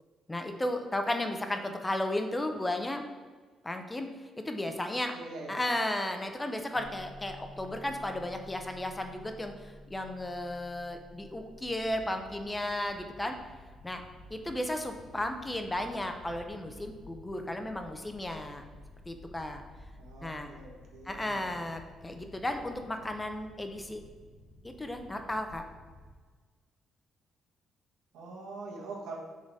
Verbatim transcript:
Nah itu tahu kan yang misalkan untuk Halloween tuh buahnya pumpkin itu biasanya heeh, nah itu kan biasa kalau kayak kayak Oktober kan suka ada banyak hiasan-hiasan juga tuh yang yang, eee, diukir pumpkin-nya gitu kan. Nah itu biasa sup pumpkin banyak kalau di musim gugur karena memang musimnya, seperti itu, Kak. Nah Oke oke. heeh, kayak gitu dan untuk makanan edisi itu dah Natal, Kak. Oh ya, oh kal